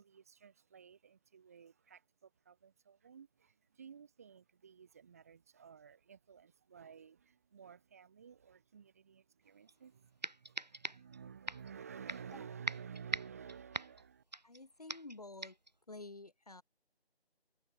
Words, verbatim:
these translate into a practical problem solving? Do you think these methods are influenced by more family or community experiences? I think both play a